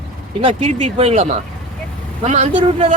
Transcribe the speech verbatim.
இங்க திருப்பி போயிடலாமா? நம்ம அந்த ரூட்ல